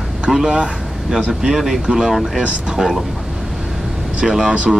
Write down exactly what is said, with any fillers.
kylä ja se pienin kylä on Estholm. Siellä asuu